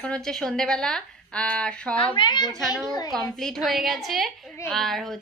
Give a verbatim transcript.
এখন হচ্ছে সন্ধ্যেবেলা আর সব গোছানো কমপ্লিট হয়ে গেছে আর